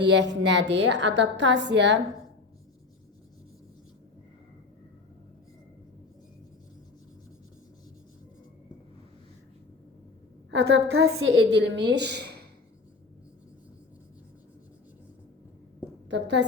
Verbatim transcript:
deyək nədir? Adaptasiya Adaptasiya edilmiş Adaptasiya